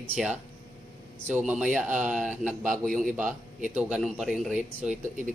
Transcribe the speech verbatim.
siya. So mamaya uh, nagbago yung iba, ito ganun pa rin rate. So ito ibig